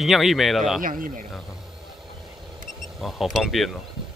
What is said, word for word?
营养液没了啦，营养液没了。嗯、哇，好方便哦。